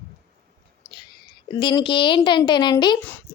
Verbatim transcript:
దీనికి ఏంటంటేనండి